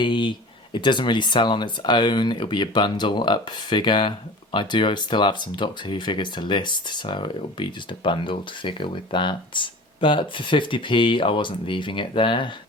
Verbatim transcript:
It doesn't really sell on its own. It'll be a bundle up figure. I do still have some Doctor Who figures to list, so it'll be just a bundled figure with that. But for fifty p, I wasn't leaving it there.